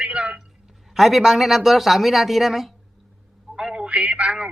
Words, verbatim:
ให้พี่บังแนะนำตัวสักสามวินาทีได้ไหมโอเคบัง